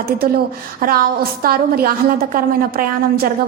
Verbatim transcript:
అతిథులు రా వస్తారు. మరి ఆహ్లాదకరమైన ప్రయాణం జరగ